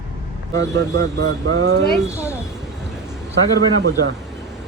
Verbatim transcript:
બસ બસ બસ બસ બસ સાગરભાઈ ના પહોંચા